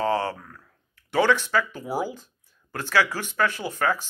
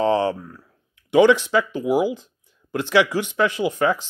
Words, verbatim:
Um, don't expect the world, but it's got good special effects.